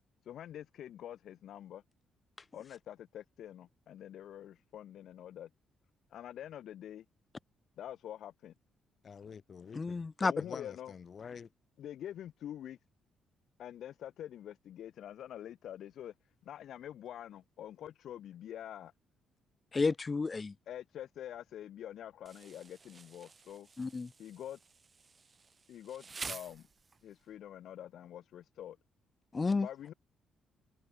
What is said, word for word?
So when this kid got his number, or I started texting, you know, and then they were responding and all that. And at the end of the day, that's what happened. Ah, wait, oh, wait. Mm, I don't understand why. They gave him two weeks and then started investigating. And then later, they said, "Now, I'm a buano on control B B R." A two A. H S A as a be on your crown, are getting involved. So mm-hmm. he got, he got um his freedom and all that, and was restored. Mm. But we know